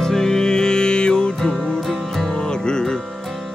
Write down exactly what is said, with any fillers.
See you, Jordan daughter.